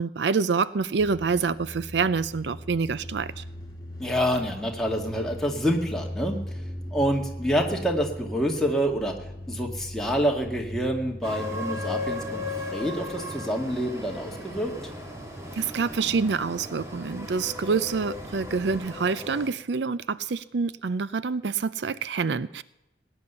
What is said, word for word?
Und beide sorgten auf ihre Weise aber für Fairness und auch weniger Streit. Ja, Neandertaler sind halt etwas simpler, ne? Und wie hat sich dann das größere oder sozialere Gehirn beim Homo sapiens konkret auf das Zusammenleben dann ausgewirkt? Es gab verschiedene Auswirkungen. Das größere Gehirn half dann, Gefühle und Absichten anderer dann besser zu erkennen.